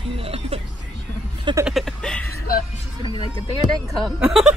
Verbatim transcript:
she's, uh, she's gonna be like, good thing I didn't come.